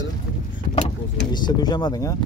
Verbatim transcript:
Hiç de düşemedin ha?